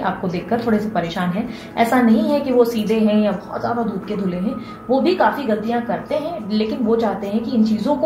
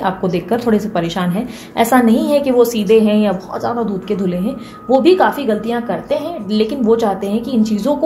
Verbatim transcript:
आपको देखकर थोड़े से परेशान हैं। ऐसा नहीं है कि वो सीधे हैं या बहुत ज्यादा दूध के धुले हैं, वो भी काफी गलतियां करते हैं, लेकिन वो चाहते हैं कि इन चीजों को